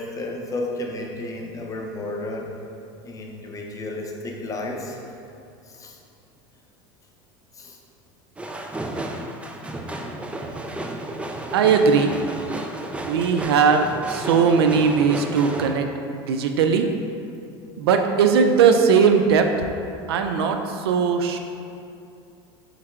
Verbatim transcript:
sense of community in our modern individualistic lives. I agree. We have so many ways to connect digitally, but is it the same depth? I'm not so sh-